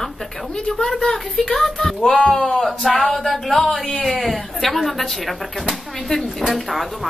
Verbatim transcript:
Perché, oh mio Dio, guarda che figata! Wow, ciao da Glorie! Stiamo andando a cena perché praticamente in realtà domani